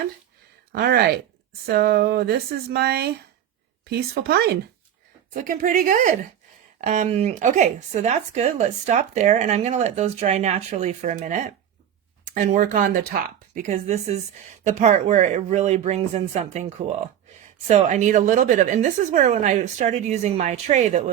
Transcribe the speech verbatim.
All right, so this is my peaceful pine. It's looking pretty good. Um, okay, so that's good. Let's stop there, and I'm going to let those dry naturally for a minute and work on the top, because this is the part where it really brings in something cool. So I need a little bit of, and this is where when I started using my tray that was